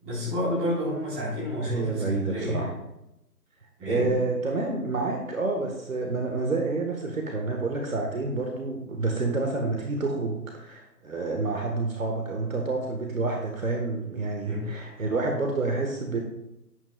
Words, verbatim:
بس بُعد برضه هم ساعتين مواصلات مسافة بعيدة لإسكندرية بصراحة. يعني، فاهم؟ آآ تمام معاك آه، بس ما أنا ما زي هي نفس الفكرة، وأنا باقول لك ساعتين برضه، بس أنت مثلًا لمّا تيجي تخرج آآ مع حد من صحابك، أو أنت هتقعد في البيت لوحدك فاهم، يعني إمم. الواحد برضه هيحس ب